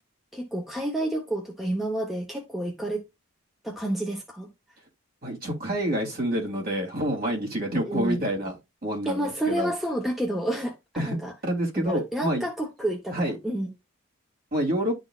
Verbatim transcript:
結構海外旅行とか今まで結構行かれた感じですか？まあ、一応海外住んでるので、ほぼ毎日が旅行みうんうん。たいなもんいや、なんまあ、そですけど、れはそうだけど、なんか、なんですけど、なんだろう、まあ、何カ国行ったとか、はい、うん。まあ、ヨーロッ